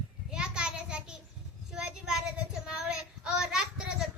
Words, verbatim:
या कार्यासाठी शिवाजी महाराजांचे मावळे अहोरात्र